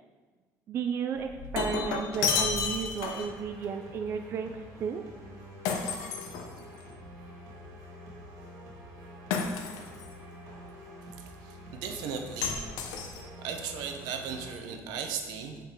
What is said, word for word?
Do you experiment with unusual ingredients in your drinks too? Definitely. I tried lavender in iced tea